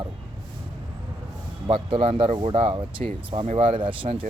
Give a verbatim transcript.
భక్తులందరూ కూడా వచ్చి స్వామివారి దర్శనం